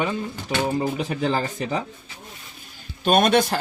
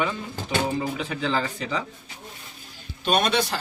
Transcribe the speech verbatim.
তো আমরা উল্টো সাইড দিয়ে লাগাচ্ছি এটা। তো আমাদের